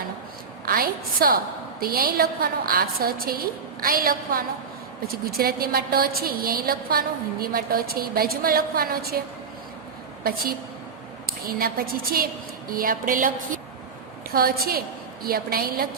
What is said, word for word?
આઈ સ તો એ અહીં લખવાનું, આ સ છે એ અહીં લખવાનો. પછી ગુજરાતીમાં ટ છે એ અહીં લખવાનો, હિન્દીમાં ટ છે એ બાજુમાં લખવાનો છે. પછી એના પછી છે એ આપણે લખીએ ઠ છે એ આપણે અહીં લખીએ.